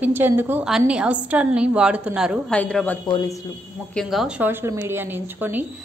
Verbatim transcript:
పెంచేందుకు అన్ని అస్త్రాలని వాడుతున్నారు హైదరాబాద్ పోలీసులు. ముఖ్యంగా సోషల్ మీడియాని ఎంచుకొని